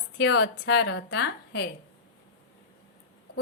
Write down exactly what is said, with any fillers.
स्वास्थ्य अच्छा रहता है।